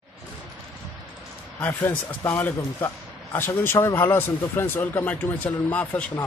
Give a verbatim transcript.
Hi friends, আসসালামু আলাইকুম। তো আশা করি সবাই ভালো আছেন। তো friends, welcome back to my channel মা ফ্যাশন।